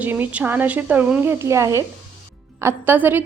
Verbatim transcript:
जी मी छान अशी तळून घेतली आहेत। आत्ता जरी